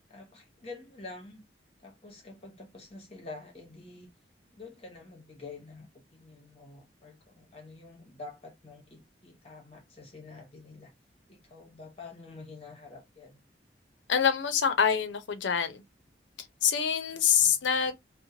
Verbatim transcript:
Ah, pakinggan mo lang, tapos kapag tapos na sila, eh di dun ka na magbigay ng opinyon mo or kung ano yung dapat mong i itama sa sinabi nila. Ikaw ba, paano mo hinaharap 'yan? Alam mo sang-ayon ako diyan. Since Hmm, nag